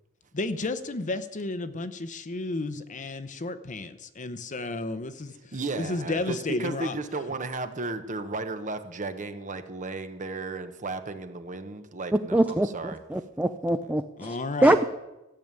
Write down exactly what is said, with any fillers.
They just invested in a bunch of shoes and short pants, and so this is yeah, this is devastating. Because they just don't want to have their, their right or left jegging like laying there and flapping in the wind. Like, no, I'm sorry. All right.